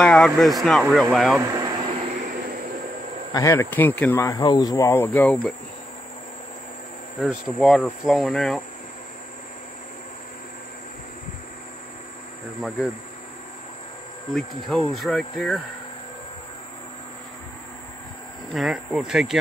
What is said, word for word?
Loud, but it's not real loud. I had a kink in my hose a while ago, but there's the water flowing out. There's my good leaky hose right there. Alright, we'll take you